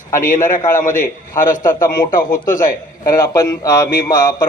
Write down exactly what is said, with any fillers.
आणि येणाऱ्या काळामध्ये हा रस्ता आता मोठा होतच आहे, कारण आपण मी